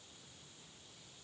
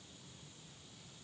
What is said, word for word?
(no speech)